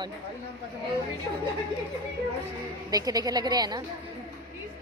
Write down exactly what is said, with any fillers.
देखे देखे लग रहे हैं ना।